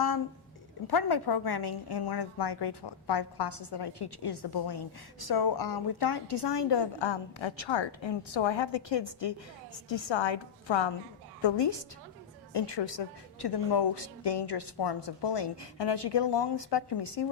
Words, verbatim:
Um, part of my programming in one of my grade five classes that I teach is the bullying. So um, we've designed a, um, a chart, and so I have the kids de decide from the least intrusive to the most dangerous forms of bullying. And as you get along the spectrum, you see